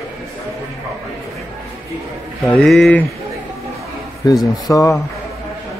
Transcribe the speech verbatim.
Tá aí, vejam só.